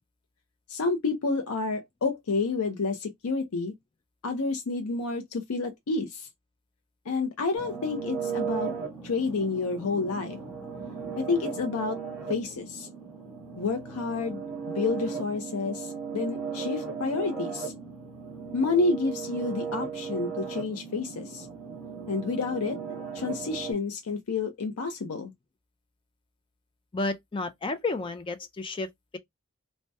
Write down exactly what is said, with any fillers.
Some people are okay with less security, others need more to feel at ease. And I don't think it's about trading your whole life. I think it's about phases. Work hard, build resources, then shift priorities. Money gives you the option to change phases, and without it, transitions can feel impossible. But not everyone gets to shift